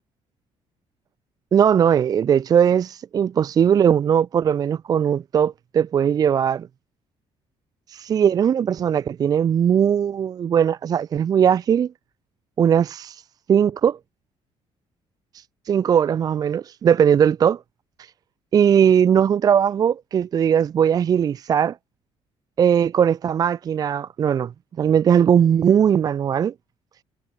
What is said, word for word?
No, no, eh, de hecho es imposible, uno por lo menos con un top te puede llevar, si eres una persona que tiene muy buena, o sea, que eres muy ágil, unas cinco cinco horas más o menos, dependiendo del top. Y no es un trabajo que tú digas, voy a agilizar eh, con esta máquina. No, no, realmente es algo muy manual.